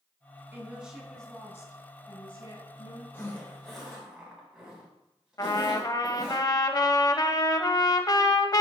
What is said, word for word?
English ship is lost, and is yet more.